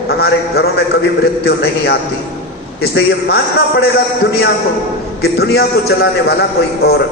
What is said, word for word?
हमारे घरों में कभी मृत्यु नहीं आती। इसलिए ये मानना पड़ेगा दुनिया को कि दुनिया को चलाने वाला कोई और